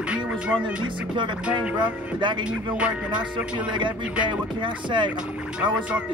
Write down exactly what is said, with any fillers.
We was wrong, at least secure the pain, bro. But that ain't even working. I still feel it every day. What can I say? Uh, I was off the